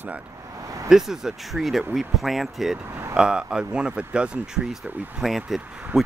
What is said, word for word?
Nut. This is a tree that we planted, uh, one of a dozen trees that we planted, which